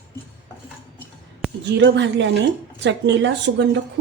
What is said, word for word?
जिरं भाजल्याने चटणीला सुगंध खूप